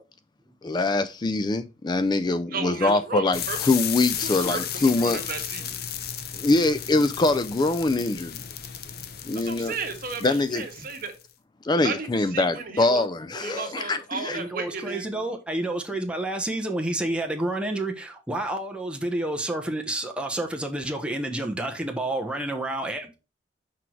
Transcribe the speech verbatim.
last season. That nigga no, was off for like two weeks or like two months. Yeah, it was called a growing injury. You That's know, what I'm saying. So, that nigga, say that. that nigga came back balling. You know what's crazy though? You know what's crazy about last season when he said he had a groin injury? Why all those videos surface uh, surface of this Joker in the gym dunking the ball, running around?